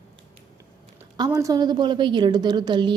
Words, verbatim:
அவன் சொன்னது போலவே இரண்டு தெரு தள்ளி